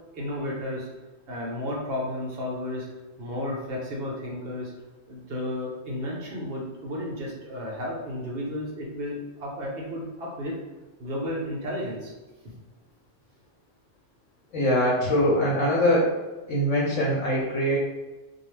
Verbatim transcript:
innovators and more problem solvers, more flexible thinkers. The invention would wouldn't just uh, help individuals; it will up, uh, it would uplift global intelligence. Yeah, true. And another invention I create